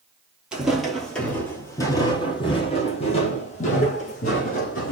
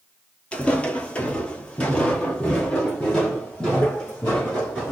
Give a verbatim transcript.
(no speech)